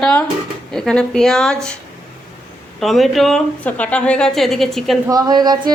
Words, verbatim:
এখানে পেঁয়াজ টমেটো সব কাটা হয়ে গেছে, এদিকে চিকেন ধোয়া হয়ে গেছে।